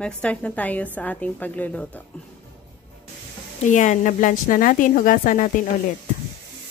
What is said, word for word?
Mag-start na tayo sa ating pagluluto. Ayan, na-blanch na natin. Hugasan natin ulit.